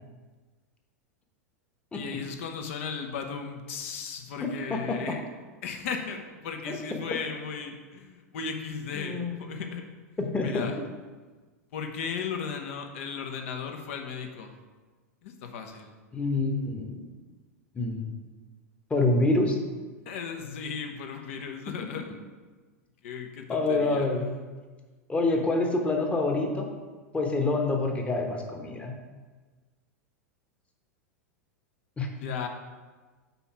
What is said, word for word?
Y eso es cuando suena el badum, tss, porque, porque sí fue muy, muy equis de. Mira, ¿por qué el, ordeno- el ordenador fue al médico? Eso está fácil. Mm, mm. ¿Por un virus? Sí, por un virus. Qué, qué A ver, a tontería. ver. Oye, ¿cuál es tu plato favorito? Pues el hondo porque cabe más comida. Ya.